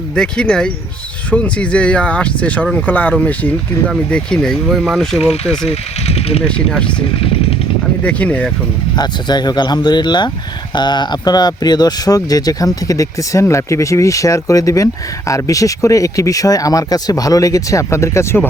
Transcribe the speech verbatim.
দেখি নাই, শুনছি যে আসছে শরণখোলা আরও মেশিন, কিন্তু আমি দেখি নাই। ওই মানুষে বলতেছে যে মেশিন আসছে, আমি দেখি নাই এখন। আচ্ছা, যাই হোক, আলহামদুলিল্লাহ। আপনারা প্রিয় দর্শক যে যেখান থেকে দেখতেছেন লাইভটি বেশি বেশি শেয়ার করে দিবেন। আর বিশেষ করে একটি বিষয় আমার কাছে ভালো লেগেছে, আপনাদের কাছেও